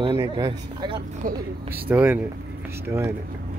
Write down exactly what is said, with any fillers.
Still in it, guys. I got food. Still in it. Still in it.